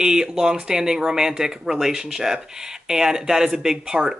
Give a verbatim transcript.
a long-standing romantic relationship. And that is a big part